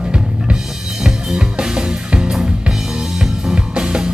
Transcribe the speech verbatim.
(no speech)